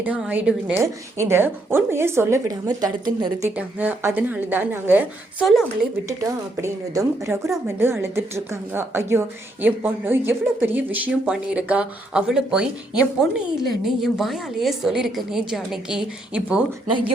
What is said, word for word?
தான் ஆயிடுவேன்னு இந்த உண்மையை சொல்ல விடாமல் தடுத்து நிறுத்திட்டாங்க. அதனால தான் நாங்கள் சொல்லாமலே விட்டுட்டோம் அப்படின்னதும் ரகுராம் வந்து அழுதுட்டு இருக்காங்க. ஐயோ, என் பொண்ணு எவ்வளோ பெரிய விஷயம் பண்ணியிருக்கா, அவளை போய் என் பொண்ணு இல்லைன்னு என் வாயாலேயே சொல்லியிருக்கனே ஜானகி. இப்போ நான்